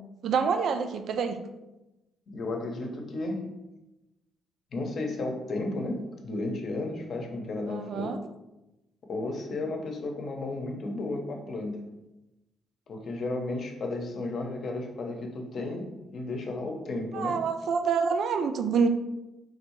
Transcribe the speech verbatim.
Vou dar uma olhada aqui, peraí. Eu acredito que, não sei se é o tempo, né? Durante anos faz com que ela dá flor, Aham. ou se é uma pessoa com uma mão muito boa com a planta. Porque geralmente espadas de São Jorge é aquela espada que tu tem e deixa lá o tempo, Ah, né? a flor dela não é muito bonita.